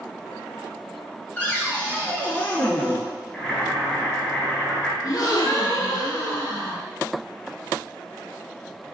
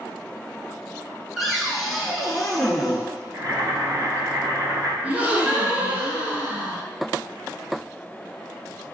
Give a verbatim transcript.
(no speech)